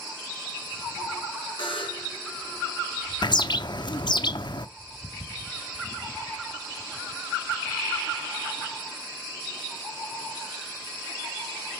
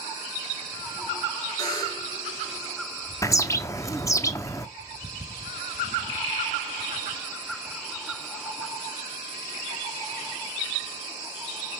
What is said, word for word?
(no speech)